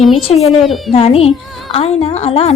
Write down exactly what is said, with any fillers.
ఏమీ చెయ్యలేరు. కానీ ఆయన అలా